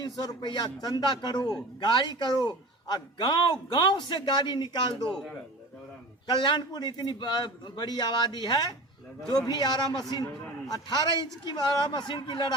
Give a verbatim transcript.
तीन सौ रुपया चंदा करो, गाड़ी करो और गांव गांव से गाड़ी निकाल दो। कल्याणपुर इतनी बड़ी आबादी है, जो भी आरा मशीन अठारह इंच की आरा मशीन की लड़ा